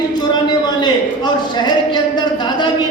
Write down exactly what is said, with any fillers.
चुराने वाले और शहर के अंदर दादागिरी